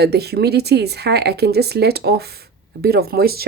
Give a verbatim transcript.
the humidity is high, I can just let off a bit of moisture